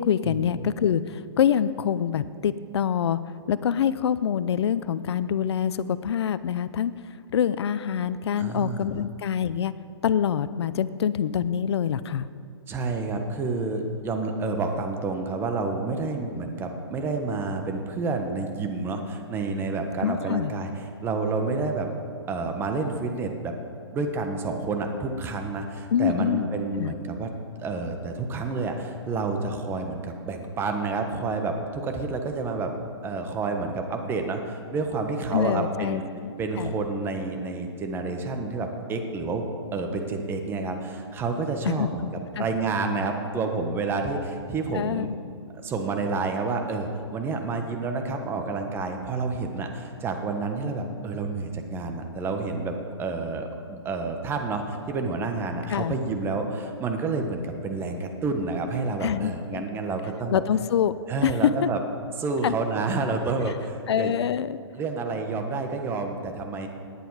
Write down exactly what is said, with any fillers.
คุยกันเนี่ยก็คือก็ยังคงแบบติดต่อแล้วก็ให้ข้อมูลในเรื่องของการดูแลสุขภาพนะคะทั้งเรื่องอาหารการออกกำลังกายอย่างเงี้ยตลอดมาจนจนถึงตอนนี้เลยเหรอคะใช่ครับคือยอมเออบอกตามตรงครับว่าเราไม่ได้เหมือนกับไม่ได้มาเป็นเพื่อนในยิมเนาะในในแบบการออกกำลังกายเราเราไม่ได้แบบเอ่อมาเล่นฟิตเนสแบบด้วยกันสองคนอะทุกครั้งนะอืแต่มันมเป็นเหมือนกับว่าเอ่อแต่ทุกครั้งเลยอะเราจะคอยเหมือนกับแบ่งปันนะครับคอยแบบทุกอาทิตย์เราก็จะมาแบบเอ่อคอยเหมือนกับอัปเดตเนาะด้วยความที่เอเขาอะอครับใช่เป็นเป็นค่ะคนในในเจเนอเรชันที่แบบ X หรือว่าเออเป็น Gen X เนี่ยครับเขาก็จะชอบเหมือนกับรายงานนะครับตัวผมเวลาที่ที่ผมเออส่งมาในไลน์ครับว่าเออวันเนี้ยมายิมแล้วนะครับมาออกกำลังกายพอเราเห็นอะจากวันนั้นที่เราแบบเออเราเหนื่อยจากงานอะแต่เราเห็นแบบเออเอ่อท่านเนาะที่เป็นหัวหน้างานอะเขาไปค่ะยิมแล้วมันก็เลยเหมือนกับเป็นแรงกระตุ้นนะครับให้เราแบบเอองั้นงั้นเราก็ต้องเราแบบต้องสู้เออเราต้องแบบสู้เขานะเราต้องแบบเออย่าอเรื่องอะไรยอมได้ก็ยอมแต่ทำไม